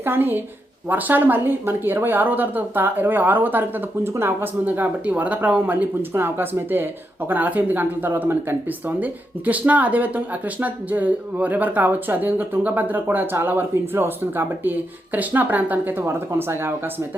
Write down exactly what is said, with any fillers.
కానీ వర్షాలు మళ్ళీ మనకి ఇరవై ఆరో తారీఖు ఇరవై ఆరవ తారీఖు తర్వాత పుంజుకునే అవకాశం ఉంది కాబట్టి వరద ప్రభావం మళ్ళీ పుంజుకునే అవకాశం అయితే ఒక నలభై ఎనిమిది గంటల తర్వాత మనకు కనిపిస్తోంది. కృష్ణా అదేవిధంగా కృష్ణా రివర్ కావచ్చు, అదేవిధంగా తుంగభద్ర కూడా చాలా వరకు ఇన్ఫ్లో వస్తుంది కాబట్టి కృష్ణా ప్రాంతానికి అయితే వరద కొనసాగే అవకాశం అయితే